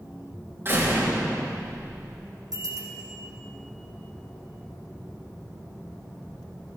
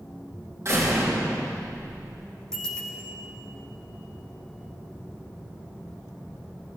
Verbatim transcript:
(no speech)